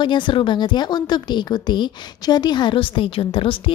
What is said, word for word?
Pokoknya seru banget ya untuk diikuti, jadi harus stay tune terus di